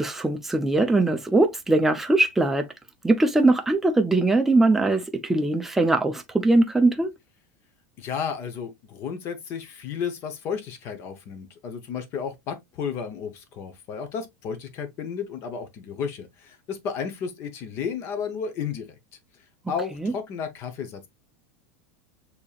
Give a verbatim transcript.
Es funktioniert, wenn das Obst länger frisch bleibt. Gibt es denn noch andere Dinge, die man als Ethylenfänger ausprobieren könnte? Ja, also grundsätzlich vieles, was Feuchtigkeit aufnimmt. Also zum Beispiel auch Backpulver im Obstkorb, weil auch das Feuchtigkeit bindet und aber auch die Gerüche. Das beeinflusst Ethylen aber nur indirekt. Auch Okay. trockener Kaffeesatz